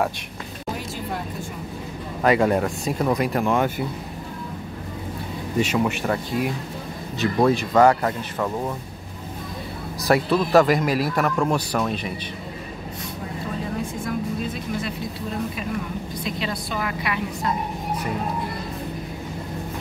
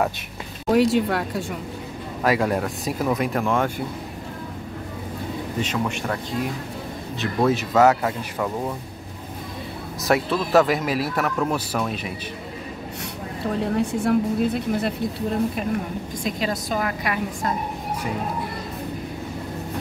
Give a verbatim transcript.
Oi de vaca junto. Aí galera, cinco e noventa e nove. Deixa eu mostrar aqui. De boi de vaca, a Agnes falou. Isso aí tudo tá vermelhinho, tá na promoção, hein, gente. Tô olhando esses hambúrgueres aqui, mas a fritura eu não quero não. Pensei que era só a carne, sabe? Sim.